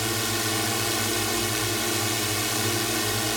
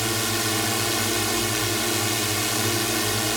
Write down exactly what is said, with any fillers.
(no speech)